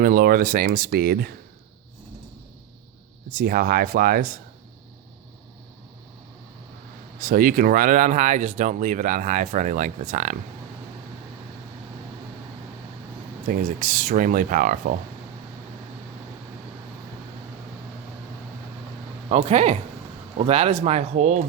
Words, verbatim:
I'm gonna lower the same speed. Let's see how high flies. So you can run it on high, just don't leave it on high for any length of time. The thing is extremely powerful. Okay, well that is my whole